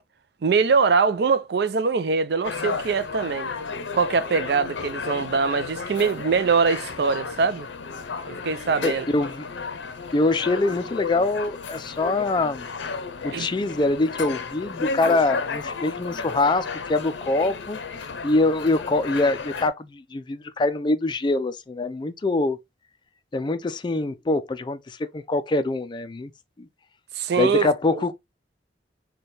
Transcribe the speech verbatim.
melhorar alguma coisa no enredo. Eu não sei o que é também. Qual que é a pegada que eles vão dar, mas diz que me melhora a história, sabe? Eu fiquei sabendo. Eu, eu achei ele muito legal, é só o teaser ali que eu vi, do cara meio que no churrasco, quebra o copo e, eu, eu, e, a, e o taco de, de vidro cai no meio do gelo, assim, né? Muito, é muito assim, pô, pode acontecer com qualquer um, né? Muito, sim. Daí daqui a pouco